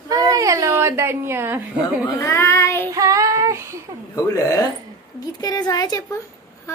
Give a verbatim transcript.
Hai, halo Dania. Hai. Hai. Hula. गीत करे जायचे पण